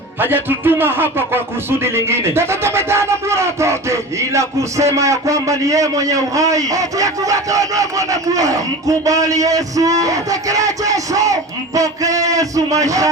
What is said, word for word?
Hajatutuma hapa kwa kusudi lingine ila kusema ya kwamba ni yeye mwenye uhai. Mkubali Yesu, mpokee Yesu maisha.